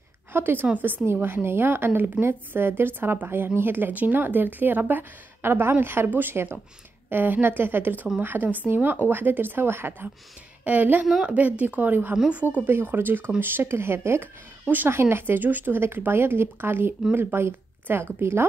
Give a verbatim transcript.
حطيتهم في الصنيوه. هنايا انا البنات درت ربعه، يعني هاد العجينه درت لي ربع ربعه من الحربوش هذو. آه هنا ثلاثه درتهم واحده في صنيوه وواحده درتها وحدها. آه لهنا باه ديكوريوها من فوق وباه يخرج لكم الشكل هذاك. واش راح نحتاجو؟ شتو هذاك البياض اللي بقى لي من البيض تاع قبيله،